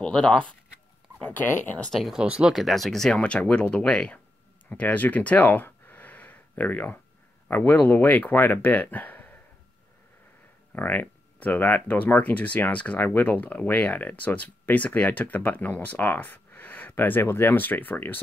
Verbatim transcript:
pull it off. Okay, and let's take a close look at that so you can see how much I whittled away. Okay, as you can tell, there we go. I whittled away quite a bit. All right, so that those markings you see on it is because I whittled away at it. So it's basically I took the button almost off, but I was able to demonstrate for you. So